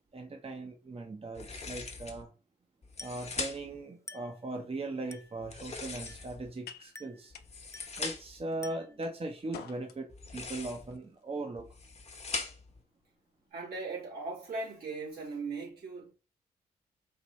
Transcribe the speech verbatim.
entertainment, uh, it's like uh, uh, training uh, for real life uh, social and strategic skills. It's uh, That's a huge benefit people often overlook. And uh, at offline games and make you